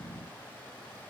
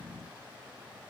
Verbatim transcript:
(no speech)